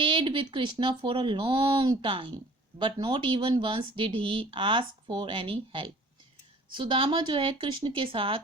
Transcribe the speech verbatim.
stayed with Krishna for a long time, but not even once did he ask for any help. Sudama जो है कृष्ण के साथ